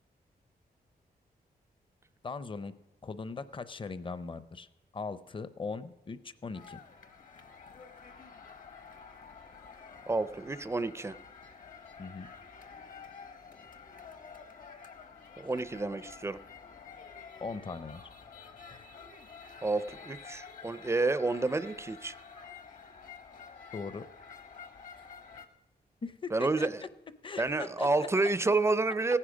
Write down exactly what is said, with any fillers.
Danzo'nun kolunda kaç Sharingan vardır? altı, on, üç, on iki. altı, üç, on iki. Hı hı. on iki demek istiyorum. on tane var. altı, üç, on. Eee on demedim ki hiç. Doğru. Ben o yüzden yani altı ve üç olmadığını biliyorum.